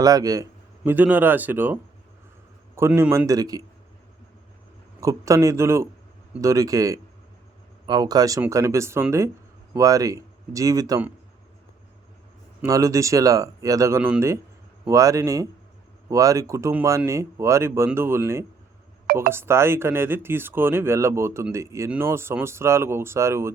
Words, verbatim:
అలాగే మిథున రాశిలో కొన్ని మందికి గుప్త నిధులు దొరికే అవకాశం కనిపిస్తుంది. వారి జీవితం నలుదిశలా ఎదగనుంది. వారిని, వారి కుటుంబాన్ని, వారి బంధువుల్ని ఒక స్థాయికి అనేది తీసుకొని వెళ్ళబోతుంది. ఎన్నో సంవత్సరాలకు ఒకసారి